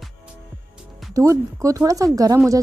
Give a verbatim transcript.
दूध को थोड़ा सा गर्म हो जाए